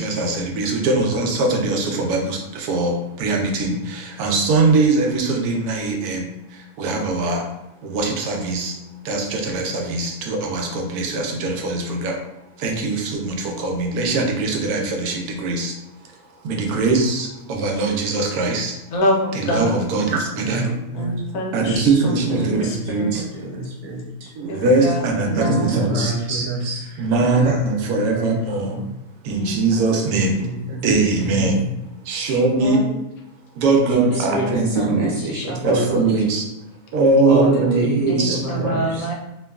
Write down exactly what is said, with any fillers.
Yes, I celebrate. So join us on Saturday also for Bible for prayer meeting, and Sundays every Sunday nine a m we have our worship service. That's Church Alive service. Two hours. God bless you as you join for this program. Thank you so much for coming. Let's share the grace together in fellowship. The grace. May the grace of our Lord Jesus Christ, love the God. love of God is better, and the sweet fellowship of the Holy Spirit rest and abide with us now and forevermore. In Jesus' name, amen. Surely, God God's goodness and mercy shall follow us all the days of our life,